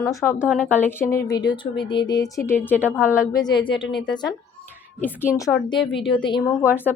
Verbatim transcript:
সব ধরনের কালেকশনের ভিডিও ছবি দিয়ে দিয়েছি। ডেট যেটা ভালো লাগবে যে যেটা নিতে চান স্ক্রিনশট দিয়ে ভিডিওতে ইমো হোয়াটসঅ্যাপ